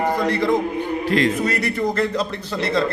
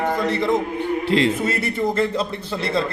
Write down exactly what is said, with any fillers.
ਤਸੱਲੀ ਕਰੋ। ਠੀਕ, ਸੂਈ ਦੀ ਚੋ ਕੇ ਆਪਣੀ ਤਸੱਲੀ ਕਰਕੇ